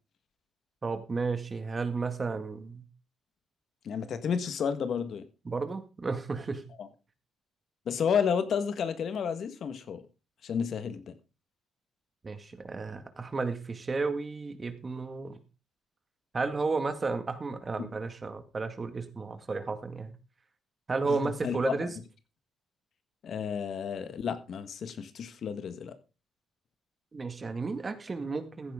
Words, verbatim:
طب ماشي، هل مثلا يعني ما تعتمدش السؤال ده برضو يعني. برضه اه، بس هو لو انت قصدك على كريم عبد العزيز فمش هو، عشان نسهل الدنيا. ماشي. آه، أحمد الفيشاوي ابنه، هل هو مثلا أحمد آه، بلاش بلاش أقول اسمه صريحة يعني، هل هو مثل في ولاد رزق؟ آه لا، ما مثلش، ما شفتوش في ولاد رزق لا. ماشي، يعني مين أكشن ممكن